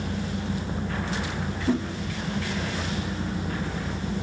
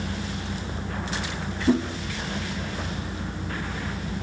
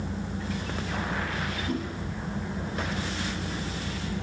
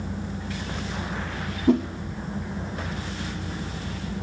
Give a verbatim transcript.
(no speech)